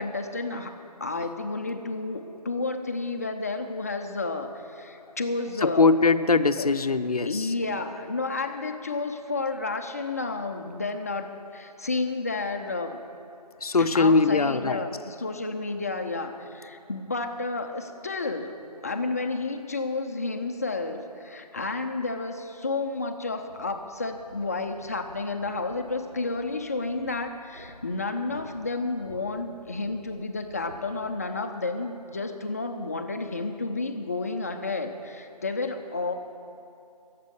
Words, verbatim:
contestant, I think only two, two or three were there who has uh, chose. Uh, Supported the decision, yes. Yeah, no, and they chose for Russian. Uh, then uh, seeing their uh, Social media, outside uh, right. social media, yeah. But uh, still, I mean, when he chose himself, and there was so much of upset vibes happening in the house, it was clearly showing that none of them want him to be the captain, or none of them just do not wanted him to be going ahead. They were all